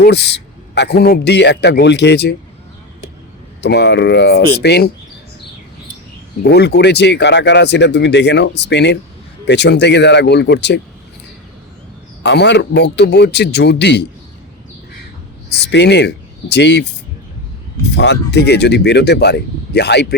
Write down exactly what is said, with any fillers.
Course এখন অবধি একটা গোল খেয়েছে তোমার স্পেন, গোল করেছে কারা কারা সেটা তুমি দেখে নাও, স্পেনের পেছন থেকে যারা গোল করছে। আমার বক্তব্য হচ্ছে যদি স্পেনের যেই ফাঁদ থেকে যদি বেরোতে পারে, যে হাই